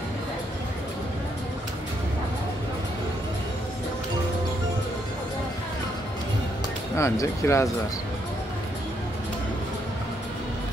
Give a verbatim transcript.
Ancak kiraz var.